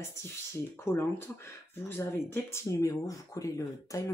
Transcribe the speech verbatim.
plastifiée collante. Vous avez des petits numéros, vous collez le Diamond